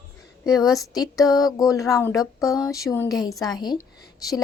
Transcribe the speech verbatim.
व्यवस्थित गोल राऊंडअप शिवून घ्यायचा आहे. शिलाई